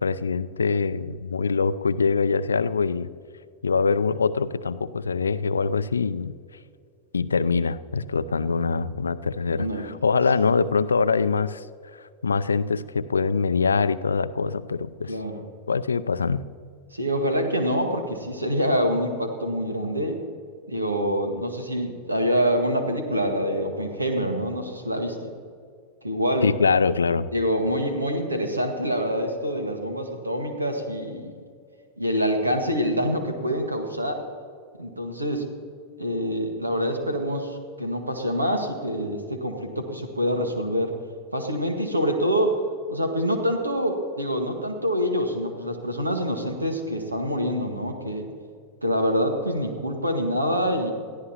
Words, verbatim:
presidente muy loco llega y hace algo y, y va a haber un- otro que tampoco se deje o algo así y, y termina explotando una, una tercera. Ojalá, ¿no? De pronto ahora hay más, más entes que pueden mediar y toda la cosa, pero pues Claro. igual sigue pasando. Sí, ojalá que no, porque sí sería un impacto muy grande. Digo, no sé si había alguna película, la de Oppenheimer, ¿no? No sé si la viste. Que Sí, igual, claro, claro. digo, muy, muy interesante la verdad esto de las bombas atómicas y, y el alcance y el daño que pueden causar. Entonces, eh, la verdad esperemos que no pase a más y que este conflicto pues, se pueda resolver fácilmente y sobre todo, o sea, pues no tanto, digo, no tanto ellos, sino pues las personas inocentes que están muriendo, ¿no? Que, que la verdad pues ni culpa ni nada